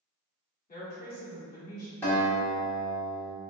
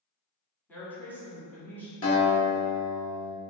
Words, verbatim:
There are traces of Phoenician